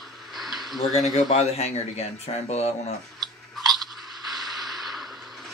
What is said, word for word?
We're gonna go by the hangar again. Try and blow that one up.